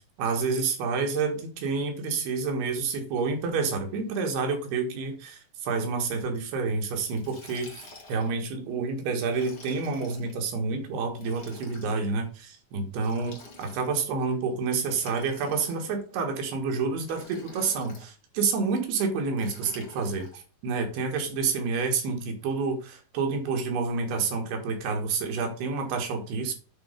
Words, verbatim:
Às vezes faz é de quem precisa mesmo, se for o empresário. O empresário, eu creio que faz uma certa diferença, assim, porque realmente o empresário ele tem uma movimentação muito alta de rotatividade, né? Então, acaba se tornando um pouco necessário e acaba sendo afetada a questão dos juros e da tributação, porque são muitos recolhimentos que você tem que fazer, né? Tem a questão do I C M S, em que todo, todo imposto de movimentação que é aplicado, você já tem uma taxa altíssima,